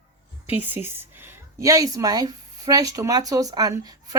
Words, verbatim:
pieces. Here is my fresh tomatoes and fresh